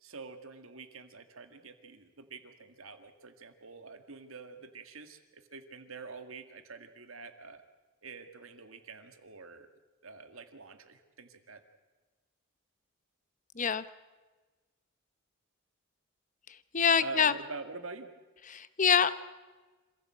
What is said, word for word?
So during the weekends, I try to get the the bigger things out. Like for example, uh, doing the the dishes. If they've been there all week, I try to do that uh, eh, during the weekends or uh, like laundry, things like that. Yeah. Yeah, Uh, yeah. what about what about you? Yeah.